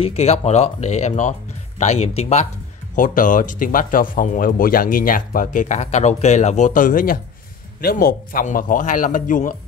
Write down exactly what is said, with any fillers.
cái góc nào đó để em nó trải nghiệm tiếng bass, hỗ trợ cho tiếng bass cho phòng bộ dạng nghe nhạc và kể cả karaoke là vô tư hết nha. Nếu một phòng mà khoảng hai mươi lăm mét vuông á